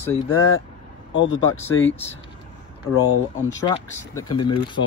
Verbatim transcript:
See there, all the back seats are all on tracks that can be moved forward.